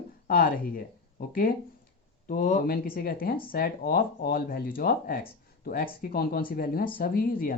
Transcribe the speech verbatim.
आ रही है। ओके, तो डोमेन किसे कहते हैं? Set of all values of x. तो एक्स की कौन कौन सी वैल्यू हैं? सभी रियल